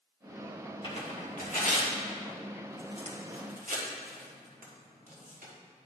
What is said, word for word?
(no speech)